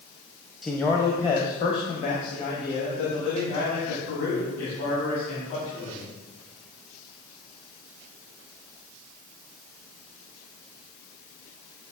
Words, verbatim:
Senor Lopez first combats the idea that the living dialect of Peru is barbarous and fluctuating.